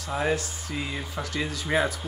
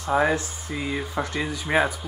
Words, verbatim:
Das heißt, sie verstehen sich mehr als gut.